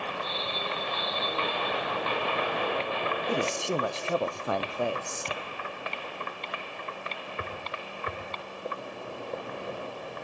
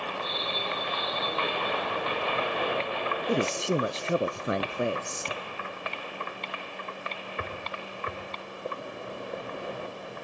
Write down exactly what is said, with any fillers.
It is too much trouble to find a face.